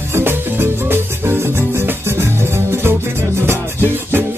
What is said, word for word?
Floating us about two, two.